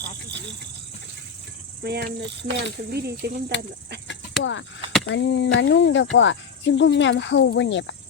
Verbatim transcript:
ꯃꯌꯥꯝꯅ ꯃꯌꯥꯝ ꯊꯛꯕꯤꯔꯤ ꯆꯦꯡꯒꯨꯝ ꯇꯥꯟꯕ ꯀꯣ ꯃꯅꯨꯡꯗꯀꯣ ꯆꯦꯡꯒꯨꯝ ꯌꯥꯝ ꯍꯧꯕꯅꯦꯕ